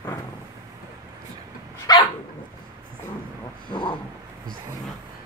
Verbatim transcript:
(no speech)